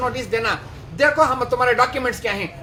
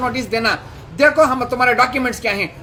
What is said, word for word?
Notice देना, देखो हम तुम्हारे डॉक्यूमेंट्स क्या हैं।